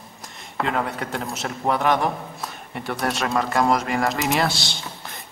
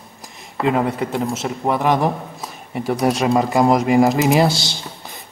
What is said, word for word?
Y una vez que tenemos el cuadrado, entonces remarcamos bien las líneas